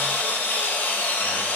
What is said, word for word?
(no speech)